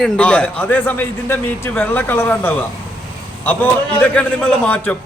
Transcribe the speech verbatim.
അതേസമയം ഇതിന്റെ മീറ്റ് വെള്ള കളറാ ഉണ്ടാവുക. അപ്പൊ ഇതൊക്കെയാണ് നിങ്ങളുടെ മാറ്റം.